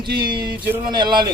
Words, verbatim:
చెరువులను వెళ్ళాలి.